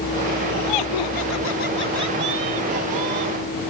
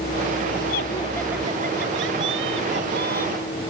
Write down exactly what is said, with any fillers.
(no speech)